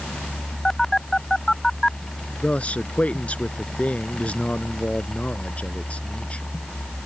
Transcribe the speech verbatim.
Thus, acquaintance with a thing does not involve knowledge of its nature.